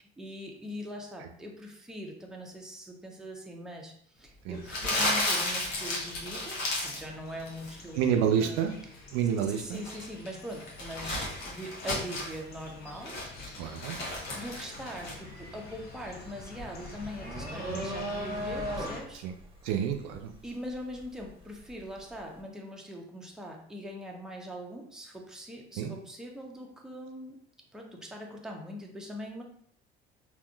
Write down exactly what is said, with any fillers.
E e lá está, eu prefiro, também não sei se pensas assim, mas eu Hum. prefiro manter o meu estilo de vida, que já não é um estilo de Minimalista, vida minimalista, sim, sim, sim, mas pronto, mas vi a viver normal, claro. do que estar, tipo, a poupar demasiado e também a testar a deixar de viver, percebes? Sim, sim, claro. E, mas ao mesmo tempo prefiro, lá está, manter o meu estilo como está e ganhar mais algum, se for, possi se for Sim. possível, do que, pronto, do que estar a cortar muito e depois também uma